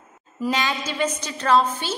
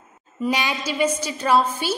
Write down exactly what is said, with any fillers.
നാറ്റ് west trophy,